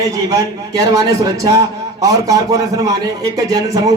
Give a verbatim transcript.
जीवन केयर माने सुरक्षा और कारपोरेशन माने एक जन समूह